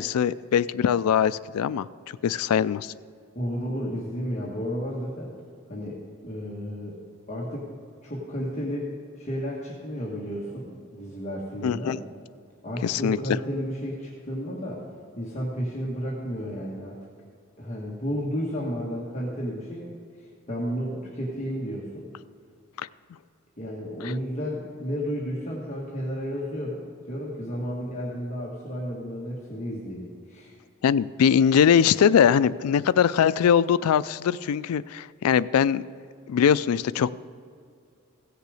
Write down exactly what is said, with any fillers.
belki biraz daha eskidir ama çok eski sayılmaz. Olur olur, izleyeyim ya. Bu aralar zaten hani e, artık çok kaliteli şeyler çıkmıyor biliyorsun. Diziler, Hı hı, filmler. Artık böyle kesinlikle. kaliteli bir şey çıktığında da insan peşini bırakmıyor yani artık. Hani bulduysan madem kaliteli bir şey, ben bunu tüketeyim diyorsun. Yani o yüzden ne duyduysam şu an kenara yazıyorum. Diyorum ki zamanı geldiğinde abi sırayla bunların hepsini izleyeyim. Yani bir incele işte de hani ne kadar kaliteli olduğu tartışılır çünkü yani ben biliyorsun işte çok